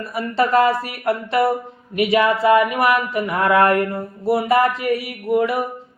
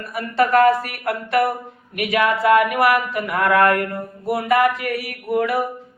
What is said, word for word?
अंतकासी अंत निजाचा निवांत नारायण गोंडाचेही गोड